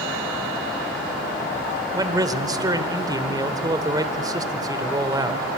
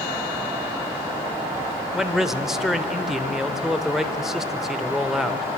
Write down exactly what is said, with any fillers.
When risen, stir an Indian meal until of the right consistency to roll out.